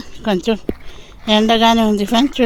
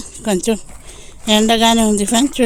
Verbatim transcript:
కొంచెం ఎండగానే ఉంది ఫ్రెండ్స్.